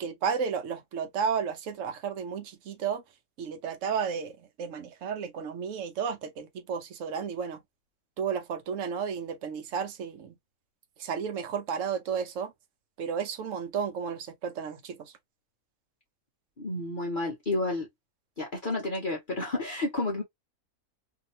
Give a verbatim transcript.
que el padre lo, lo explotaba, lo hacía trabajar de muy chiquito y le trataba de, de manejar la economía y todo hasta que el tipo se hizo grande y bueno, tuvo la fortuna, ¿no? De independizarse y, y salir mejor parado de todo eso, pero es un montón cómo los explotan a los chicos. Muy mal. Igual, ya, esto no tiene que ver, pero como que